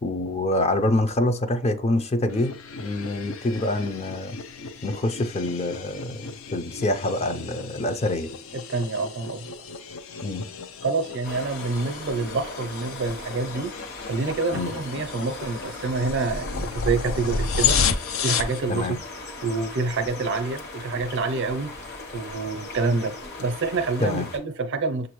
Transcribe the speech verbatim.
وعلى بال ما نخلص الرحلة يكون الشتاء جه، ن- نبتدي بقى ن- نخش في ال- في السياحة بقى ال- الأثرية. التانية اه فاهم قصدك. مم. خلاص يعني انا بالنسبه للبحر وبالنسبه للحاجات دي، خلينا كده نشوف مم. الدنيا، عشان مصر متقسمه هنا زي كاتيجوريز كده. في الحاجات البسيطه، تمام. وفي الحاجات العاليه، وفي الحاجات العاليه قوي والكلام ده. بس احنا خلينا تمام. بنتكلم في الحاجه المتوسطه